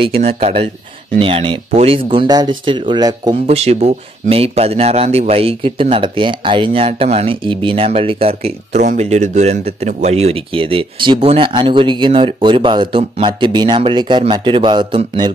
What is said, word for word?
കടലിനെയാണ്. Police ഗുണ്ടാ ലിസ്റ്റിൽ ഉള്ള കൊമ്പ് ഷിബു മെയ് പതിനാറാം തീയതി വൈകിട്ട് നടത്തിയ അഴിഞ്ഞാട്ടമാണ് ഈ ബീനാമ്പള്ളിക്കാർക്ക് ഇത്രയും വലിയൊരു ദുരന്തത്തിന് വഴിയൊരുക്കിയത്. ഷിബുവിനെ അനുകൂലിക്കുന്നവർ ഒരു ഭാഗത്തും മറ്റ് ബീനാമ്പള്ളിക്കാർ മറ്റൊരു ഭാഗത്തും